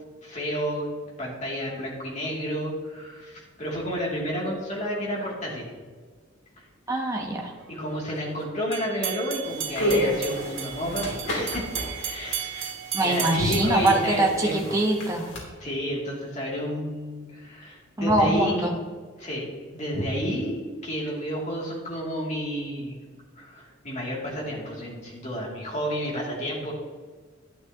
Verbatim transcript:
feo, pantalla en blanco y negro, pero fue como la primera consola que era portátil. Ah, ya. Y como se la encontró, me la regaló y como que ahí nació un mundo nuevo. Me imagino, aparte era chiquitita. Sí, entonces abrió un... un nuevo mundo. Sí, desde ahí que los videojuegos son como mi, mi mayor pasatiempo, sin, sin duda, mi hobby, mi pasatiempo.